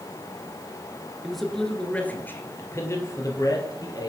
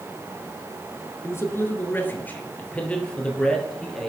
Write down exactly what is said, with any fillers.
He was a political refugee, dependent for the bread he ate.